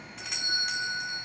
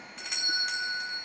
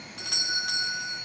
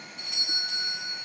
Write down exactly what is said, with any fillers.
(no speech)